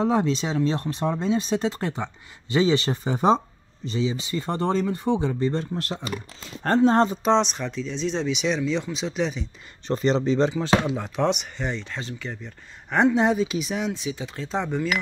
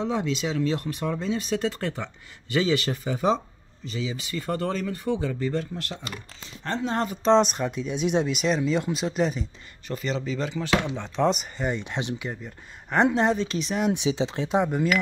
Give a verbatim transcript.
الله بسعر مية وخمسة وأربعين ألف ستة قطع، جايه شفافه، جايه بسفيفه دوري من الفوق، ربي يبارك ما شاء الله. عندنا هذا الطاس خالتي العزيزه بسعر مية وخمسة وثلاثين، شوفي ربي يبارك ما شاء الله، طاس هايل حجم كبير. عندنا هذه كيسان ستة قطع ب مية